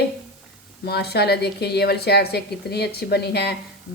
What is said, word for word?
माशाल्लाह देखिए ये वाली साइड से कितनी अच्छी बनी है।